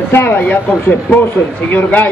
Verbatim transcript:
Estaba ya con su esposo, el señor Gallo.